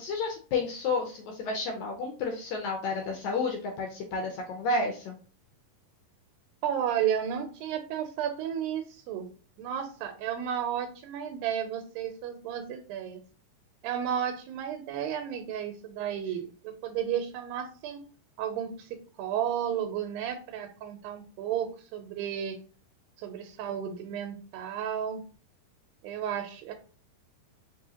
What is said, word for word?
Você já pensou se você vai chamar algum profissional da área da saúde para participar dessa conversa? Olha, eu não tinha pensado nisso. Nossa, é uma ótima ideia, você e suas boas ideias. É uma ótima ideia, amiga, isso daí. Eu poderia chamar, sim, algum psicólogo, né, para contar um pouco sobre, sobre saúde mental. Eu acho.